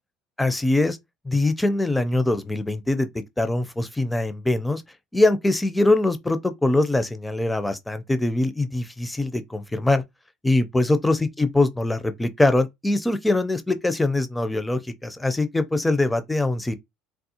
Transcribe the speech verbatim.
Así es, dicho en el año dos mil veinte detectaron fosfina en Venus y aunque siguieron los protocolos, la señal era bastante débil y difícil de confirmar. Y pues otros equipos no la replicaron y surgieron explicaciones no biológicas, así que pues el debate aún sigue.